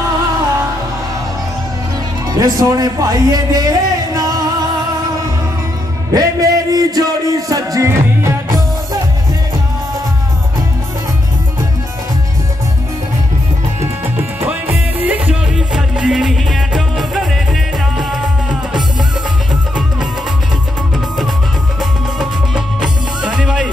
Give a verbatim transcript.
ये सोने पाइए देना ये मेरी जोड़ी सजनी